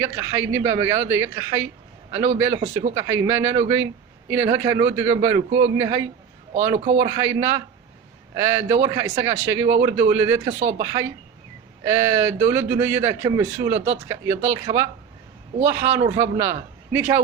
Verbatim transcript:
qaxay nin baa magaalada iga qaxay anagu beel xursi ku qaxay maanaan ogeyn inaan halka noo degan baanu ku ognahay oo aanu ka warhaynaa dawarka isaga sheegay waa war dawladeed ka soo baxay dawladuna iyada ka mas'uula dadka iyo dalkaba waxaanu rabnaa ninka